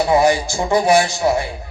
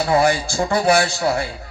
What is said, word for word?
হয়, ছোট বয়স হয়।